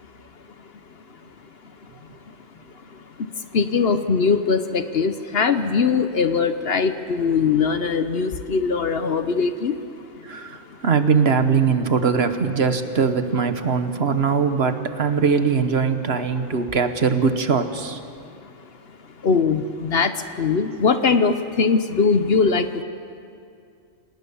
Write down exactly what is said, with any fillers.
Speaking of new perspectives, have you ever tried to learn a new skill or a hobby lately? I've been dabbling in photography just uh, with my phone for now, but I'm really enjoying trying to capture good shots. Oh, that's cool. What kind of things do you like to